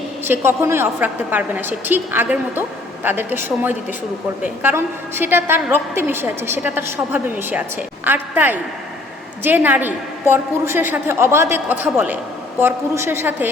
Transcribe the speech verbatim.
সে কখনোই অফ রাখতে পারবে না। সে ঠিক আগের মতো তাদেরকে সময় দিতে শুরু করবে, কারণ সেটা তার রক্তে মিশে আছে, সেটা তার স্বভাবে মিশে আছে। আর তাই যে নারী পরপুরুষের সাথে অবাধে কথা বলে, পরপুরুষের সাথে